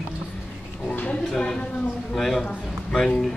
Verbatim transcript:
Und äh, naja, mein